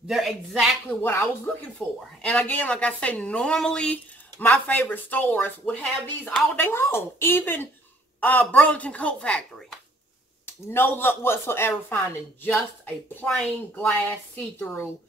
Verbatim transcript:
They're exactly what I was looking for. And again, like I said, normally my favorite stores would have these all day long. Even uh, Burlington Coat Factory. No luck whatsoever finding just a plain glass see-through